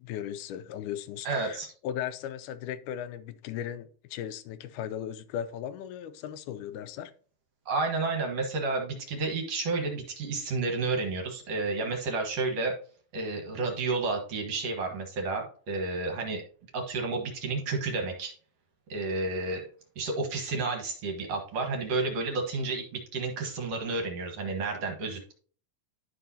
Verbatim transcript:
biyolojisi alıyorsunuz. Evet. O derste mesela direkt böyle hani bitkilerin içerisindeki faydalı özütler falan mı oluyor yoksa nasıl oluyor dersler? Aynen aynen. Mesela bitkide ilk şöyle bitki isimlerini öğreniyoruz. Ee, ya mesela şöyle e, radiola diye bir şey var mesela. Ee, hani atıyorum o bitkinin kökü demek. Ee, işte officinalis diye bir ad var. Hani böyle böyle Latince ilk bitkinin kısımlarını öğreniyoruz. Hani nereden özüt